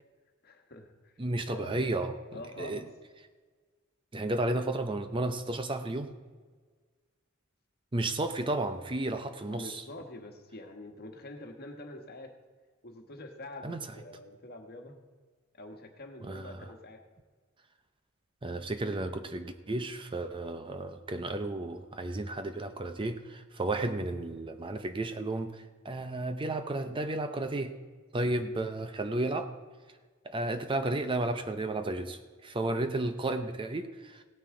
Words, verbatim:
مش طبيعيه. لا إيه، خالص. يعني جت علينا فتره كنا بنتمرن ستاشر ساعه في اليوم. مش صافي طبعا، في راحات في مش النص. صافي، بس يعني انت متخيل انت بتنام ثمان ساعات و16 ساعة ثمان بت... ساعات. بتلعب رياضة، او مش هتكمل اصلا ثمان آه، ساعات. انا افتكر لما كنت في الجيش فكانوا قالوا عايزين حد بيلعب كاراتيه. فواحد من اللي معانا في الجيش قال لهم آه بيلعب كاراتيه، ده بيلعب كاراتيه، طيب آه خلوه يلعب. آه انت بتلعب كاراتيه؟ لا ما بلعبش كاراتيه، بلعب جيتسو. فوريت القائد بتاعي